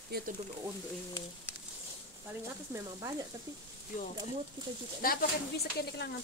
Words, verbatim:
ya tuh untuk ini paling atas memang banyak tapi nggak muat kita juga. Dapat kan bisa kena kelangan